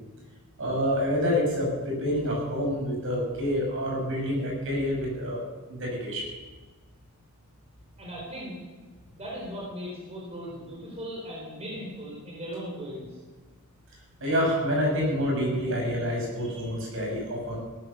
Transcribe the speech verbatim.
Uh, whether it's uh, preparing a home with uh, care or building a career with uh, dedication. And I think that is what makes both roles beautiful and meaningful in their own ways. Yeah, when I think more deeply, I realize both roles carry often